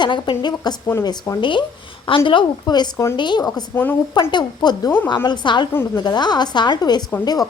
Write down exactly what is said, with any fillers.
శనగపిండి ఒక స్పూన్ వేసుకోండి. అందులో ఉప్పు వేసుకోండి ఒక స్పూను. ఉప్పు అంటే ఉప్పు వద్దు, మామూలుగా సాల్ట్ ఉంటుంది కదా, ఆ సాల్ట్ వేసుకోండి. ఒక